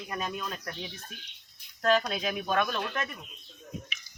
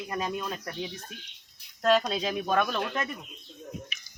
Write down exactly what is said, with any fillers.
এখানে আমি অনেকটা দিয়ে দিচ্ছি। তো এখন এই যে আমি বড়াগুলো উল্টাই দিব।